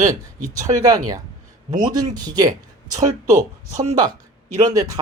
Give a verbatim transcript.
이 철강이야. 모든 기계, 철도, 선박 이런 데 다